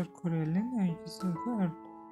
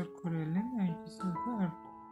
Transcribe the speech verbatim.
Koreli en güzel örtü.